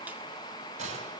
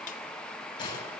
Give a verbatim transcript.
(no speech)